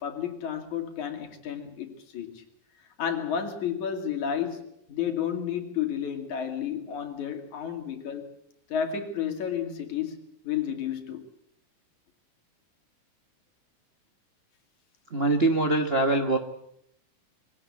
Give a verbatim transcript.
public transport can extend its reach. And once people realize they don't need to rely entirely on their own vehicle, traffic pressure in cities will reduce too. Multimodal travel works